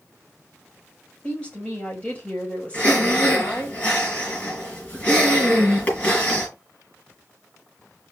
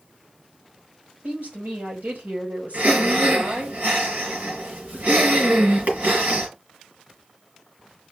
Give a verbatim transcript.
Seems to me I did hear there was something inside.